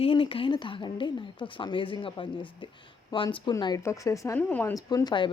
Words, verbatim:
దేనికైనా తాగండి, night works అమేజింగ్గా పనిచేస్తుంది. వన్ స్పూన్ నైట్ వర్క్స్ వేసాను, వన్ స్పూన్ ఫైబర్